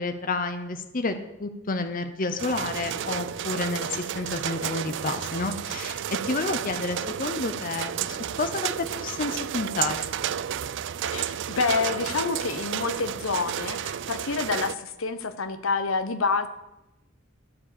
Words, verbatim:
tra investire tutto nell'energia solare oppure nell'esistenza senza uno di base, no? E ti volevo chiedere, secondo te, su cosa avrebbe più senso puntare? Beh, diciamo che in molte zone partire dall'assistenza sanitaria di base